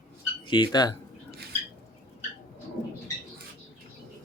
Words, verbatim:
Kita.